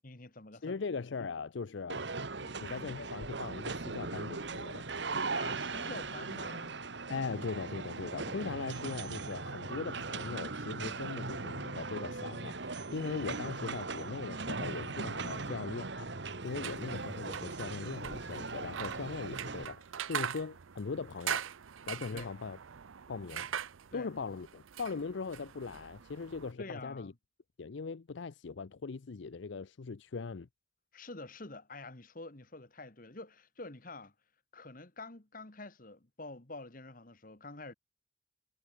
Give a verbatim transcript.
你你怎么个？其实这个事儿啊，就是你在健身房就放一个私教班主。哎，对的，对的，对的。通常来说啊，就是很多的朋友其实真的就是你的这个想法，因为我当时在国内的时候也去找教练，因为我那个时候也是教练练的选择，然后教练也是的，就是说很多的朋友来健身房报报名，都是报了名，报了名之后再不来，其实这个是大家的一个点，因为不太喜欢脱离自己的这个舒适圈。是的，是的，哎呀，你说你说的太对了，就就是你看啊。可能刚刚开始报报了健身房的时候，刚开始